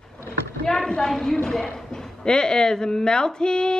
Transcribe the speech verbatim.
Yeah, because I used it. It is melting.